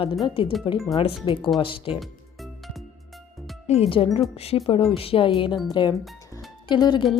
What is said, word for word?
ಅದನ್ನು ತಿದ್ದುಪಡಿ ಮಾಡಿಸ್ಬೇಕು ಅಷ್ಟೇ. ಈ ಜನರು ಖುಷಿ ಪಡೋ ವಿಷಯ ಏನಂದರೆ ಕೆಲವರಿಗೆಲ್ಲ